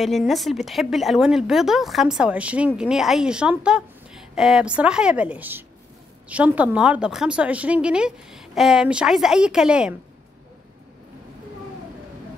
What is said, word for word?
للناس اللي بتحب الالوان البيضة خمسة وعشرين جنيه اي شنطة. آه بصراحة يا بلاش شنطة النهاردة بخمسة وعشرين جنيه. آه مش عايزة اي كلام.